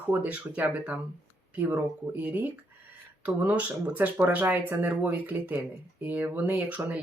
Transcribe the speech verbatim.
ходиш хоча б там півроку і рік, то воно ж, це ж поражаються нервові клітини. І вони, якщо не